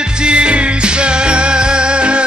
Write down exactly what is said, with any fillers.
تنسى